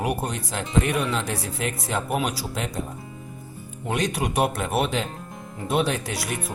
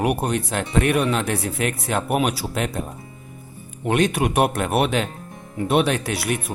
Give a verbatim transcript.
Lukovica je prirodna dezinfekcija pomoću pepela. U litru tople vode dodajte žlicu